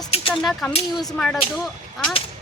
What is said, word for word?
ಪ್ಲಾಸ್ಟಿಕ್ಕನ್ನು ಕಮ್ಮಿ ಯೂಸ್ ಮಾಡೋದು,